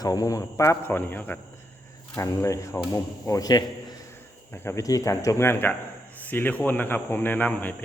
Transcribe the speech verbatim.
เขามุมปั๊บเขานี่เขากัดหันเลยเขามุมโอเคนะครับวิธีการจบงานกับซิลิโคนนะครับผมแนะนำให้